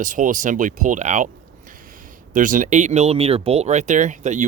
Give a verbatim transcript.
this whole assembly pulled out. There's an eight millimeter bolt right there that you